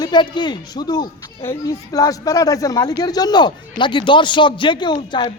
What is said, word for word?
helipad কি শুধু splash প্যারাডাইসের মালিকের জন্য নাকি দর্শক যে কেউ চায়